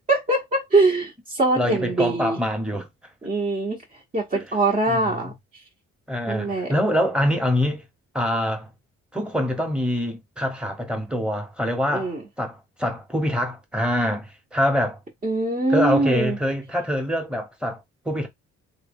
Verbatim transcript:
ซ่อนเรายังเป็นกองปราบมารอยู่อืมอยากเป็นออร่าอืมเออนั่นแหละแล้วแล้วอันนี้เอางี้อ่าทุกคนจะต้องมีคาถาประจำตัวเขาเรียกว่าอืมสัตว์สัตว์ผู้พิทักษ์อ่าถ้าแบบอืเธอเอาโอเคเธอมถ้าเธอเลือกแบบสัตว์ผู้พิทักษ์